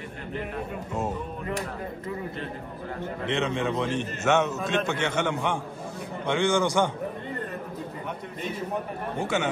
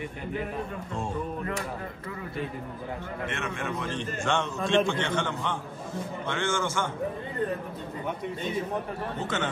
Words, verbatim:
ډېره مهرباني. دا کلیپ پکې اخلم. ها پرویز وروسه وو که نه